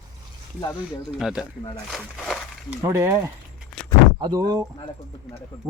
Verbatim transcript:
ಇಲ್ಲ ಅದು ಇದೆ ಅದು ನೋಡಿ ಅದು